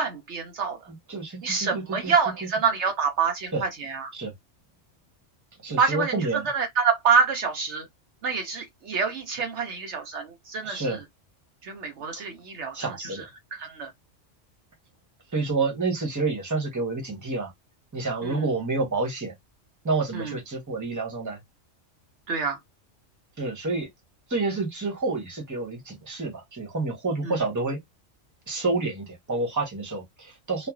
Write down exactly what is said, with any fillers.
半编造的。就是你什么药你在那里要打八千块钱啊？是。八千块钱就算在那里待了八个小时，那也是也要一千块钱一个小时啊！你真的是觉得美国的这个医疗真的就是很坑的。所以说那次其实也算是给我一个警惕了。你想，如果我没有保险，嗯、那我怎么去支付我的医疗账单？嗯、对呀、啊。是，所以这件事之后也是给我一个警示吧，所以后面或多或少都会收敛一点，包括花钱的时候。到后